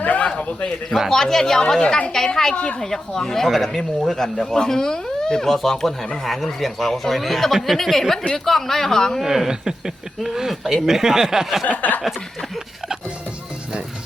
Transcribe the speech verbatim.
จังว่าเขาบ่เคยเห็นเขาขอเที่ยวเดียวเขาจะตั้งใจถ่ายคลิปให้เจ้าของเลยเขาก็จะไม่มูคือกันเจ้าของที่พอสองคนหายมันหาเงินเสี่ยงซอยเขาซอยนี่แต่บางทีนึงเห็นมันถือกล้องน้อยของเตะ